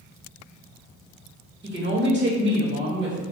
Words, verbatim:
He can only take me along with him.